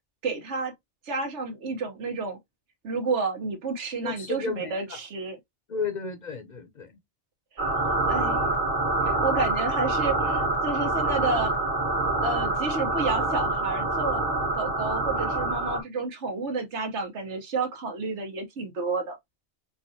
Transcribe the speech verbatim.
给它加上一种那种，如果你不吃，那你就是没得吃。对对对对对。哎，我感觉还是就是现在的，呃，即使不养小孩，做狗狗或者是猫猫这种宠物的家长，感觉需要考虑的也挺多的。